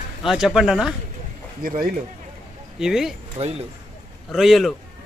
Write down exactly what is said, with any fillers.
చెప్పండి అన్న. ఇది రైలు, ఇవి రైలు రొయ్యలు.